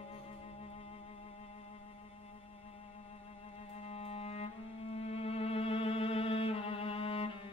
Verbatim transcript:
(no speech)